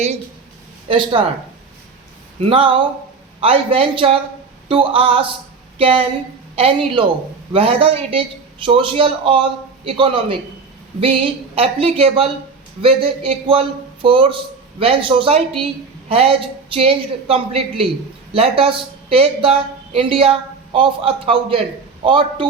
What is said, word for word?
Start. Now I venture to ask, can any law, whether it is social or economic, be applicable with equal force when society has changed completely? Let us take the India of a thousand or two